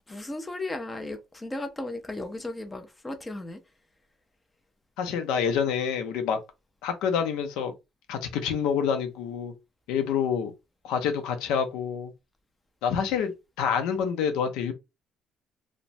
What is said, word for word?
무슨 소리야. 얘 군대 갔다 오니까 여기저기 막 플러팅하네. 사실 나 예전에 우리 막 학교 다니면서 같이 급식 먹으러 다니고 일부러 과제도 같이 하고 나 사실 다 아는 건데 너한테 일,